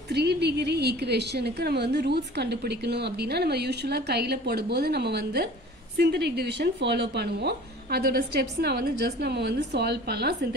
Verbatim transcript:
Three degree ஈக்குவேஷனுக்கு நம்ம வந்து roots கண்டுபிடிக்கணும் அப்படின்னா நம்ம யூஸ்வலா கையில போடும்போது நம்ம வந்து சிந்தட்டிக் டிவிஷன் ஃபாலோ பண்ணுவோம். அதோட ஸ்டெப்ஸ் நான் வந்து ஜஸ்ட் நம்ம வந்து சால்வ் பண்ணலாம்.